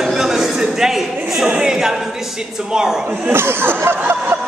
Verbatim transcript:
Feelings today, so we ain't gotta do this shit tomorrow.